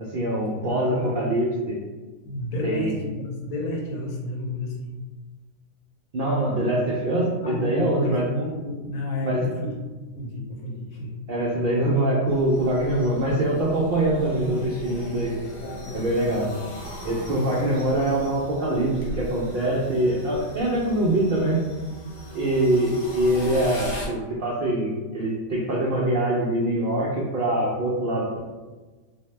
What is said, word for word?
Assim, é um pós-apocalipse. The Last Tem. of Us, The Last of Us, né? Um bagulho assim. Não, não, The Last of Us? Ah, Esse daí é outro, mas, não- não, é, mas confundi, confundi, confundi. é, esse daí não é com, com o Wagner Moura. Mas esse aí eu tô acompanhando também, tô assistindo esse daí. É bem legal. Esse com o Wagner Moura é um apocalipse que acontece. ah, Tem a ver com zumbi também. E, e ele, é, ele se passa em, ele tem que fazer uma viagem de New York para o outro lado